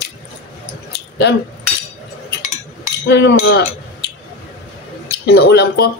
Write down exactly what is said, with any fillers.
Yan. Yan yung mga inuulam ko.